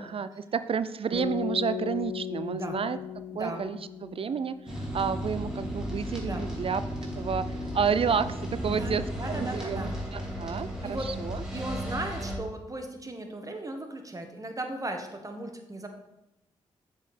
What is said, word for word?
Ага, то есть так прям с временем уже ограниченным. Он Да, знает, какое да. количество времени, а, вы ему как бы выделили Да. для вот этого, а, релакса такого Да, детского, назовем да-да-да-да-да. это. Ага, И вот, хорошо. и он знает, что вот по истечении этого времени он выключает. Иногда бывает, что там мультик не зак